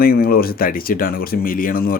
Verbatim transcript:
നിങ്ങൾ കുറച്ച് തടിച്ചിട്ടാണ്, കുറച്ച് മെലിയണം എന്ന്